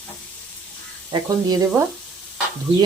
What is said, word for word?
এখন দিয়ে দেব ধুয়ে